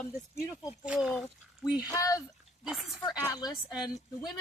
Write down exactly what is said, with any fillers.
this beautiful bowl. We have, this is for Atlas, and the women